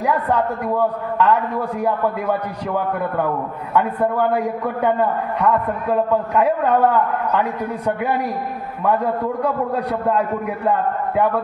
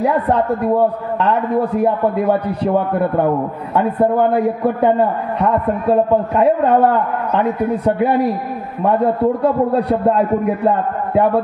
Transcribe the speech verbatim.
या सात दिवस आठ दिवस ही आपण देवाची सेवा करत राहू आणि सर्वांना एकट्यानं हा संकल्प कायम राहावा। आणि तुम्ही सगळ्यांनी माझा तोडका फोडका शब्द ऐकून घेतला त्याबद्दल